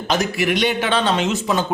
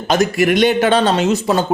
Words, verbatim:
அதுக்கு ரிலேட்டடாக நம்ம யூஸ் பண்ணக்கூடிய